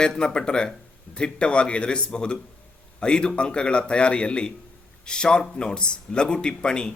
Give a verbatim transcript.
ಪ್ರಯತ್ನ ಪಟ್ಟರೆ ದಿಟ್ಟವಾಗಿ ಎದುರಿಸಬಹುದು. ಐದು ಅಂಕಗಳ ತಯಾರಿಯಲ್ಲಿ ಶಾರ್ಟ್ ನೋಟ್ಸ್, ಲಘು ಟಿಪ್ಪಣಿ